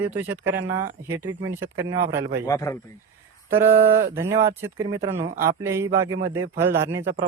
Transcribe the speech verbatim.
देतो शेतकऱ्यांना हे ट्रीटमेंट शेतकऱ्यांनी वापरायला पाहिजे वापरायला पाहिजे तर धन्यवाद शेतकरी मित्रांनो. आपल्याही बागेमध्ये फळधारणेचा